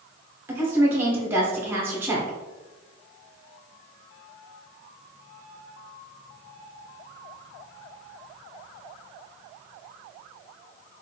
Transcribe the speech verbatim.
A customer came to the desk to cash your check.